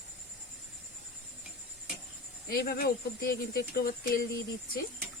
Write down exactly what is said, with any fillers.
এইভাবে উপর দিয়ে কিন্তু একটু আবার তেল দিয়ে দিচ্ছি।